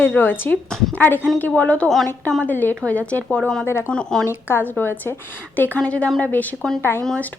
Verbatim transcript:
রয়েছি। আর এখানে কি বলো তো, অনেকটা আমাদের লেট হয়ে যাচ্ছে, এরপরেও আমাদের এখনও অনেক কাজ রয়েছে। তো এখানে যদি আমরা বেশিক্ষণ টাইম ওয়েস্ট